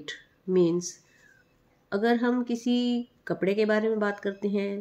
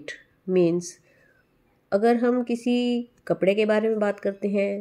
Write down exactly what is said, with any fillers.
means अगर हम किसी कपड़े के बारे में बात करते हैं